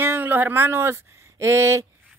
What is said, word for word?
Los hermanos, eh,